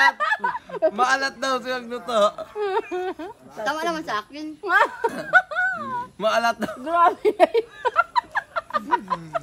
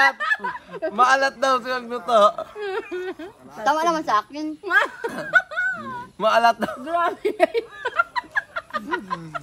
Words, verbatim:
Maalat daw si magluto. Tama naman sa akin. Maalat daw. Grabe.